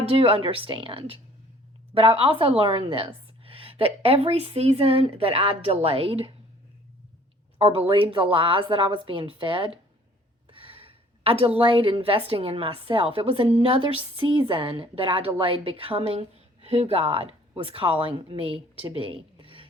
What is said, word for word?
do understand. But I've also learned this, that every season that I delayed or believed the lies that I was being fed, I delayed investing in myself. It was another season that I delayed becoming who God was calling me to be.